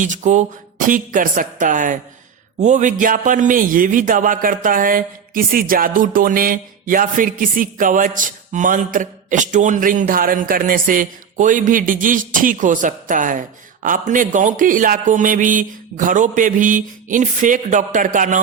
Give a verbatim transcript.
चीज को ठीक कर सकता है। वो विज्ञापन में ये भी दावा करता है किसी जादू टोने या फिर किसी कवच मंत्र स्टोन रिंग धारण करने से कोई भी डिजीज ठीक हो सकता है। अपने गांव के इलाकों में भी घरों पे भी इन फेक डॉक्टर का नाम